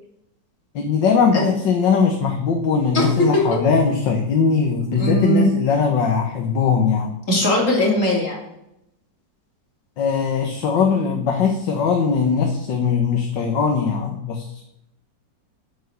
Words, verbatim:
اني دايما بحس ان انا مش محبوب، وان الناس اللي حواليا مش طايقيني، بالذات الناس اللي انا بحبهم يعني. الشعور بالإهمال يعني. آه، الشعور بحس اه ان الناس م- مش طايقاني يعني، بس.